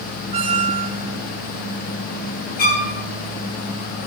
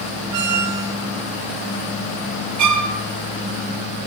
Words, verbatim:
(no speech)